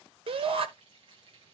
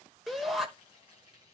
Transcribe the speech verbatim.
(no speech)